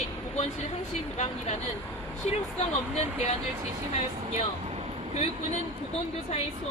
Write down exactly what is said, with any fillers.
보건실 항시 부강이라는 실효성 없는 대안을 제시하였으며 교육부는 보건교사의 수업